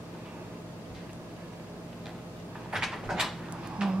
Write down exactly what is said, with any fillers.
(no speech)